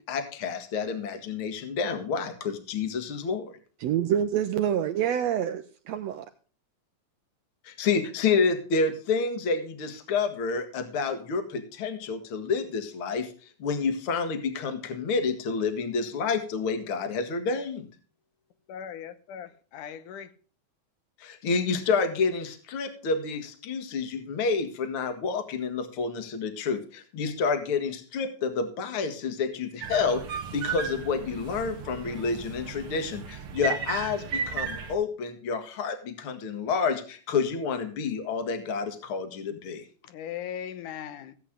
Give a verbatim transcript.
I cast that imagination down. Why? Because Jesus is Lord. Jesus is Lord. Yes. Come on. See, see, there are things that you discover about your potential to live this life when you finally become committed to living this life the way God has ordained. Yes, sir. Yes, sir. I agree. You, you start getting stripped of the excuses you've made for not walking in the fullness of the truth. You start getting stripped of the biases that you've held because of what you learned from religion and tradition. Your eyes become open, your heart becomes enlarged because you want to be all that God has called you to be. Amen.